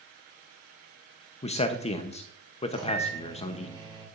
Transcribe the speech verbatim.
We sat at the ends, with the passengers on either.